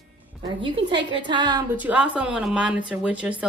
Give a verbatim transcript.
Like, you can take your time, but you also want to monitor what your social